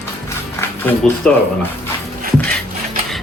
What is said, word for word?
তুমি বুঝতে পারবে না।